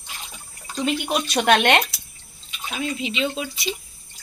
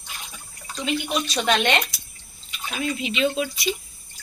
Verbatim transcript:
তুমি কি করছো তাহলে? আমি ভিডিও করছি।